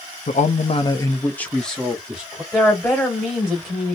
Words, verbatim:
but on the manner in which we solve this question. There are better means of communication.